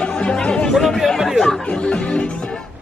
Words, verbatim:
Colombia, Mario.